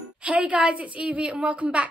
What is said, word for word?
Hey guys, it's Evie and welcome back